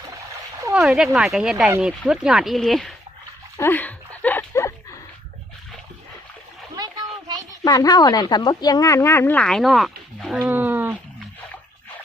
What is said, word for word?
โอ้ยเล็กหน่อยก็เฮ็ดได้นี่สุดยอดอีหลีไม่ต้องใช้บ้านเฮานั่นคันบ่เกี่ยงงานงานมันหลายเนาะอืม